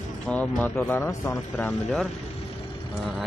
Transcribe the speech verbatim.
Hop, motorlarimiz sonib turamiz, bilar.